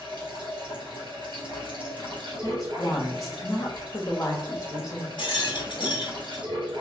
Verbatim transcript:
It's wise not to put the license plate in.